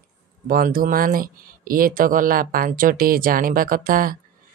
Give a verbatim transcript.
ବନ୍ଧୁମାନେ, ଇଏ ତ ଗଲା ପାଞ୍ଚଟି ଜାଣିବା କଥା।